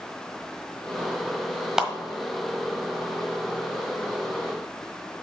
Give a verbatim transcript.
(no speech)